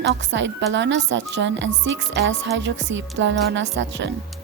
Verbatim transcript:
oxide Planosetron and six S hydroxy Planosetron.